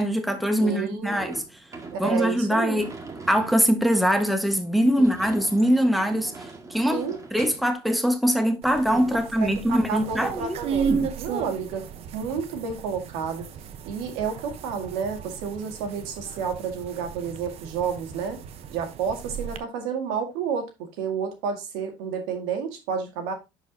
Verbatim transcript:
de quatorze milhões de reais. Vamos É isso ajudar aí. aí, alcança empresários, às vezes bilionários, milionários, que uma, Sim. três, quatro pessoas conseguem pagar um Consegue tratamento, um pagar remédio todo o tratamento. Não, caríssimo. amiga, muito bem colocado. E é o que eu falo, né? Você usa a sua rede social para divulgar, por exemplo, jogos, né? De aposta, você ainda está fazendo mal para o outro, porque o outro pode ser um dependente, pode acabar